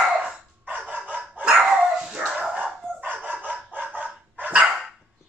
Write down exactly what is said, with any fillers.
(no speech)